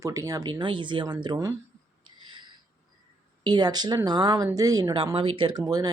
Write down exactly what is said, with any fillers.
போட்டிங்க அப்படின்னா ஈஸியாக வந்துடும். இது ஆக்சுவலாக நான் வந்து என்னோடய அம்மா வீட்டில் இருக்கும்போது நான்